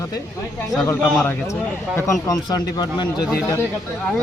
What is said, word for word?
ছাগলটা মারা গেছে। এখন কনসার্ন ডিপার্টমেন্ট যদি এটা